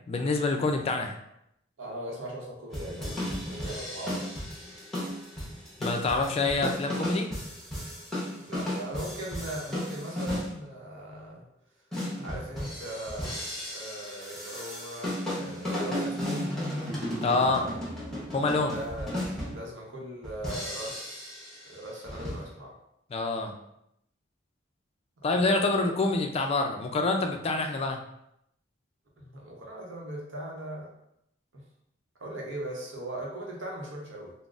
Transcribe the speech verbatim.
بالنسبه للكود بتاعنا. اه ما بسمعش اصلا كوميدي. ما تعرفش اي افلام كوميدي؟ ممكن ممكن مثلا عارف انت اه هوم الون لازم كل راس راس انا بسمعه. اه طيب ده يعتبر الكوميدي بتاع بره مقارنه بتاعنا احنا بقى. مقارنة بتاعنا اقول لك ايه، بس هو الكوميدي بتاعنا مش وحش قوي.